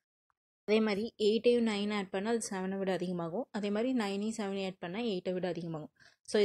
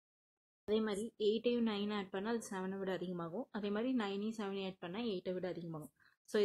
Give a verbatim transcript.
அதே மாதிரி எயிட்டையும் nine add பண்ணால் அது செவனை விட அதிகமாகும். அதே மாதிரி நைனையும் செவனையும் ஆட் பண்ணால் எயிட்டை விட அதிகமாகும். ஸோ